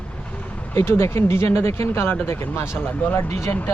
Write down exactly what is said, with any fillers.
একটু দেখেন ডিজাইনটা দেখেন, কালারটা দেখেন, মাশাআল্লাহ গলার ডিজাইনটা